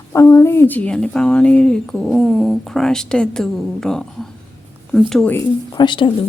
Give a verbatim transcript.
ပေါင်ဝါလေးကြီးကနေပေါင်ဝါလေးတွေကို crush တဲ့သူတော့မတွေ့ crush တဲ့လူ